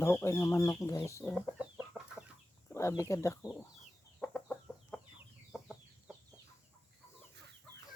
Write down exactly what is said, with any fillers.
Lahok ay nga manok guys. Oh. Grabe ka dako.